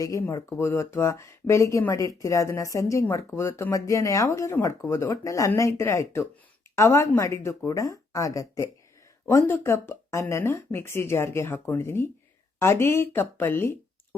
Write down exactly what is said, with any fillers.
ಮಾಡ್ಕೋಬೋದು, ಅಥವಾ ಬೆಳಿಗ್ಗೆ ಮಾಡಿರ್ತೀರ ಅದನ್ನು ಸಂಜೆಗೆ ಮಾಡ್ಕೋಬೋದು, ಅಥವಾ ಮಧ್ಯಾಹ್ನ ಯಾವಾಗಲೂ ಮಾಡ್ಕೋಬೋದು. ಒಟ್ಟಿನಲ್ಲಿ ಅನ್ನ ಇಟ್ಟರೆ ಆಯಿತು. ಆವಾಗ ಮಾಡಿದ್ದು ಕೂಡ ಆಗತ್ತೆ. ಒಂದು ಕಪ್ ಅನ್ನನ ಮಿಕ್ಸಿ ಜಾರ್ಗೆ ಹಾಕ್ಕೊಂಡಿದ್ದೀನಿ. ಅದೇ ಕಪ್ಪಲ್ಲಿ